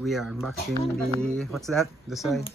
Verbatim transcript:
We are unboxing the, what's that? The side?